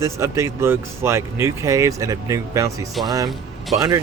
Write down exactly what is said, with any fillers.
This update looks like new caves and a new bouncy slime, but underneath